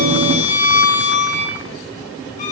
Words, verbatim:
(no speech)